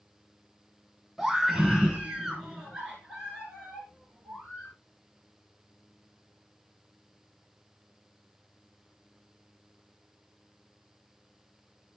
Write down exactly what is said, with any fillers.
(no speech)